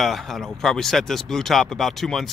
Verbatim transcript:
Uh, I don't know, we'll probably set this blue top about two months